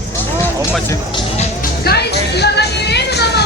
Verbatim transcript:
How much? Guys,